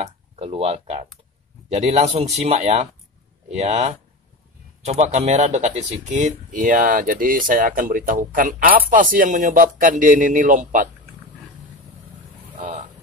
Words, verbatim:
keluarkan. Jadi langsung simak ya. Ya. Coba kamera dekatin sedikit. Ya, jadi saya akan beritahukan apa sih yang menyebabkan dia ini lompat.